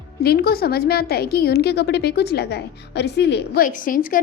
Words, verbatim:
लिन को समझ में आता है कि यून के कपड़े पे कुछ लगा है और इसीलिए वो एक्सचेंज कर